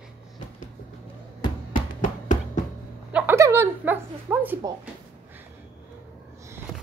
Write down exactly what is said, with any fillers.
No, I'm gonna learn municipal.